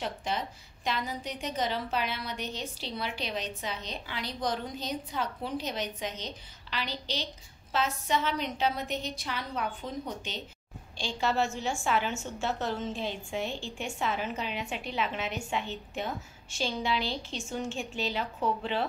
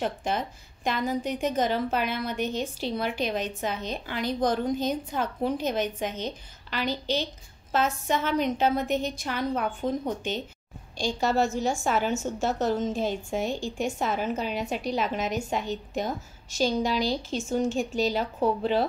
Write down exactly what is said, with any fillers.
शकतात। त्यानंतर इथे गरम पाण्यामध्ये हे स्टीमर ठेवायचं आहे आणि वरून हे झाकून ठेवायचं आहे आणि एक पाच सहा मिनिटांमध्ये हे छान वाफून होते। एका बाजूला सारण सुद्धा करून घ्यायचं आहे। इथे सारण करण्यासाठी लागणारे साहित्य: शेंगदाणे खिसून घेतलेलं खोबरं,